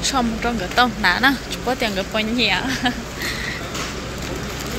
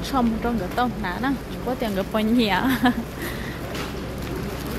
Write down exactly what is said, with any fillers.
trong trong cái tông đá nè có tiền cái bánh nhẹ